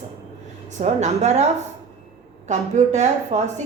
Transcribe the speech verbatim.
So number of computer for six